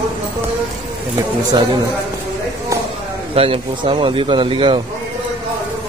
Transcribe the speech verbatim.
May pusa din, ha? Saan yung pusa mo? Dito naligaw.